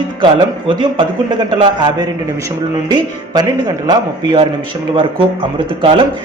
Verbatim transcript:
కాలం ఉదయం పదకొండు గంటల యాభై రెండు నిమిషముల నుండి పన్నెండు గంటల ముప్పై ఆరు నిమిషముల వరకు అమృత కాలం.